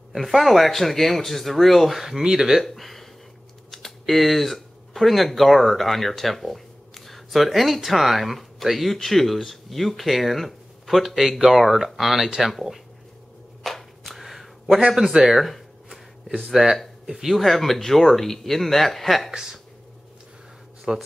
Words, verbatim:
And the final action of the game, which is the real meat of it, is putting a guard on your temple. So at any time that you choose, you can put a guard on a temple. What happens there is that if you have majority in that hex, so let's